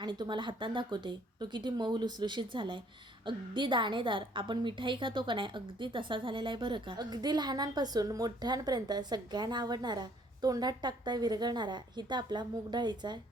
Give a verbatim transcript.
आणि तुम्हाला हातानं दाखवते तो किती मऊ लुसलुशीत झाला आहे, अगदी दाणेदार. आपण मिठाई खातो का नाही अगदी तसा झालेला आहे बरं का. अगदी लहानांपासून मोठ्यांपर्यंत सगळ्यांना आवडणारा, तोंडात टाकता विरघळणारा ही तर आपला मूग डाळीचा